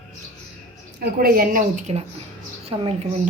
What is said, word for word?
அது கூட எண்ணெய் ஊற்றிக்கலாம் சமைக்க வேண்டி.